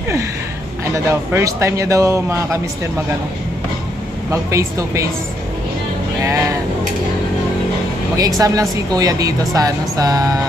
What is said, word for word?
Ano daw, first time niya daw mga kamister mag ano, mag face to face. Ayan. Mag-exam lang si kuya dito sa ano, sa